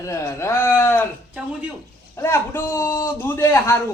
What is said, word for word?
ચમુદ્યું અલે આ ફૂટું દૂધ એ હારું